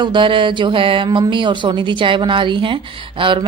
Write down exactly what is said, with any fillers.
उधर जो है मम्मी और सोनी दी चाय बना रही हैं और